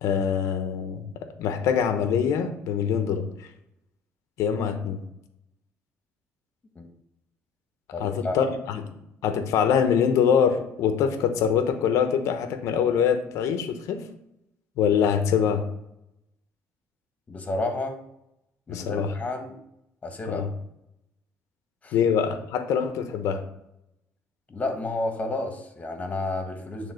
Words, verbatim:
آه محتاجة عملية بمليون دولار، يا إما هتموت. هتضطر يعني. هت- هتدفع لها المليون دولار وتفقد ثروتك كلها وتبدأ حياتك من الأول وهي تعيش وتخف، ولا هتسيبها؟ بصراحة من غير بصراحة. زعل هسيبها. اه. ليه بقى حتى لو انت بتحبها؟ لا، ما هو خلاص يعني انا بالفلوس دي